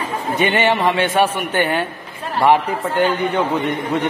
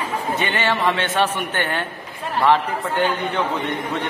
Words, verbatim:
जिन्हें हम हमेशा सुनते हैं, भारती पटेल जी जो गुजरी